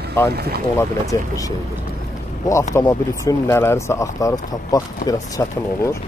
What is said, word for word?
antik ola biləcək bir şeydir. Bu avtomobil üçün nələrsə axtarıb tapmaq biraz çətin olur.